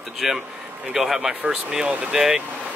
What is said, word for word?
the gym and go have my first meal of the day.